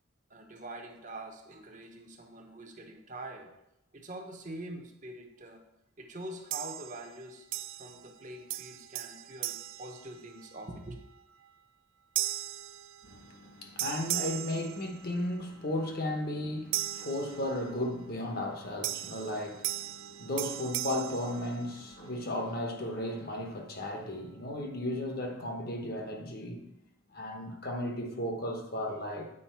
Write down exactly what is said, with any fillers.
uh, dividing tasks, encouraging someone who is getting tired. It's all the same spirit. Uh, it shows how the values from the playing fields can fuel positive things of it. And it made me think sports can be force for good beyond ourselves. You know, like those football tournaments which organize to raise money for charity. You know, it uses that competitive energy and community focus for like